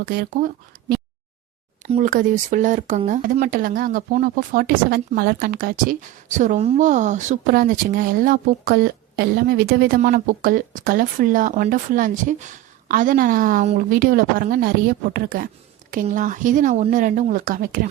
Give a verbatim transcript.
இருக்கும். உங்களுக்கு அது யூஸ்ஃபுல்லாக இருக்குங்க. அது மட்டும் இல்லைங்க, அங்கே போனப்போ ஃபார்ட்டி செவன்த் மலர் கண்காட்சி. ஸோ ரொம்ப சூப்பராக இருந்துச்சுங்க. எல்லா பூக்கள் எல்லாமே விதவிதமான பூக்கள் கலர்ஃபுல்லாக ஒண்டர்ஃபுல்லாக இருந்துச்சு. அதை நான் உங்களுக்கு வீடியோவில் பாருங்கள், நிறைய போட்டிருக்கேன். ஓகேங்களா, இது நான் ஒன்று ரெண்டு உங்களுக்கு காமிக்கிறேன்.